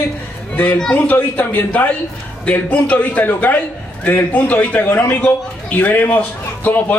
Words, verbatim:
desde el punto de vista ambiental, desde el punto de vista local, desde el punto de vista económico, y veremos cómo podemos